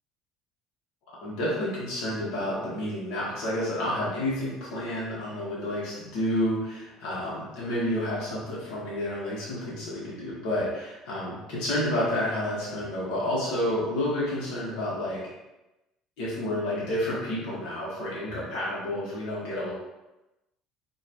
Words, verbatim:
I'm definitely concerned about the meeting now because, like I said, I don't have anything planned. I don't know what he likes to do, um, and maybe you'll have something for me there, like some things that we could do. But um, concerned about that and how that's going to go. But also a little bit concerned about like if we're like different people now, if we're incompatible, if we don't get along.